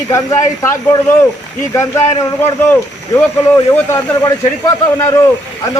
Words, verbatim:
ఈ గంజాయి తాగకూడదు, ఈ గంజాయిని ఉండకూడదు. యువకులు యువత అందరూ కూడా చెడిపోతా ఉన్నారు.